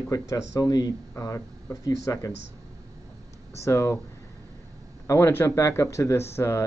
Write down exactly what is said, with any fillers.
Quick test, only uh, a few seconds. So I want to jump back up to this uh,